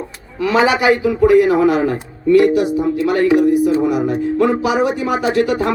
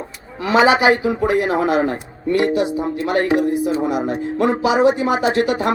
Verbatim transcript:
मला काही इथून पुढे येणं होणार नाही, मी इथंच थांबते, मला इकडे दिसन होणार नाही. म्हणून पार्वती माता जिथं थांब